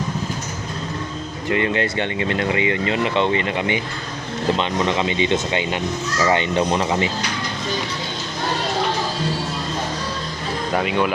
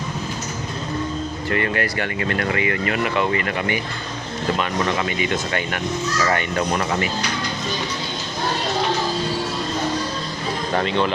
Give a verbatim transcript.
So yun guys, galing kami ng reunion, nakauwi na kami. Dumaan muna kami dito sa kainan. Kakain daw muna kami. Daming ulam.